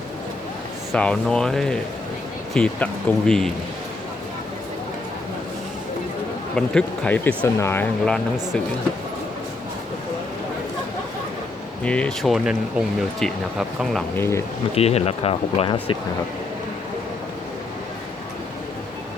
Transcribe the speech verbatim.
สาวน้อยทีตะกวีบันทึกไขปริศนาแห่งร้านหนังสือนี่โชเนนองค์เมียวจินะครับข้างหลังนี่เมื่อกี้เห็นราคาหกร้อยห้าสิบนะครับ